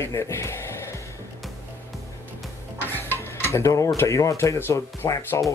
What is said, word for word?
it. And don't over tighten. You don't want to tighten it so it clamps all the way.